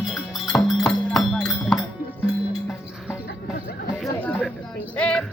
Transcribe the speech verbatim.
Eh,